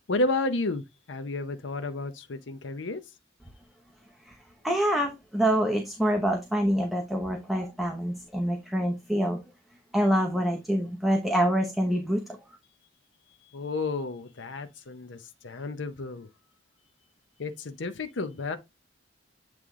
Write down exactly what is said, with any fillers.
What about you? Have you ever thought about switching careers? I have, though it's more about finding a better work life balance in my current field. I love what I do, but the hours can be brutal. Oh, that's understandable. It's a difficult ba-